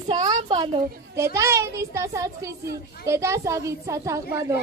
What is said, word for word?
Saambano, Deda Enis Tasat Krisi, Deda Savit Satakmano.